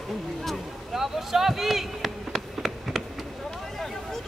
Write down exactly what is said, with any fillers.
Bravo Xavi!